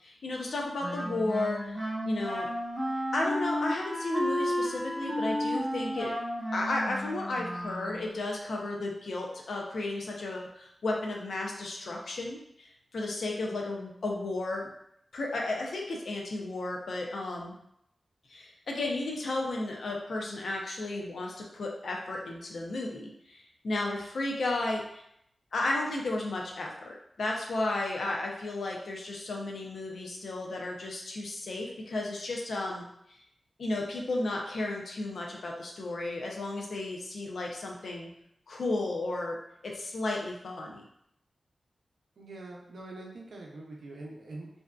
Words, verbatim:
You know, the stuff about the war, you know, I don't know, I haven't seen the movie specifically, but I do think it I I from what I've heard, it does cover the guilt of creating such a weapon of mass destruction for the sake of, like, a a war. Per I I I think it's anti-war, but, um, again, you can tell when a person actually wants to put effort into the movie. Now, with Free Guy, I I don't think there was much effort. That's why I I feel like there's just so many movies still that are just too safe because it's just, um, you know, people not caring too much about the story as long as they see, like, something cool or it's slightly funny. Yeah, no, and I think I agree with you. And and